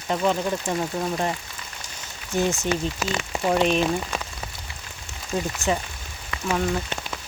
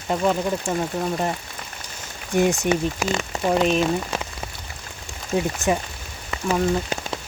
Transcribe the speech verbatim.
ഇട്ട പോലെ കിടക്കുന്നത് നമ്മുടെ ജെ സി ബിക്ക് പുഴയിൽ നിന്ന് പിടിച്ച മണ്ണ്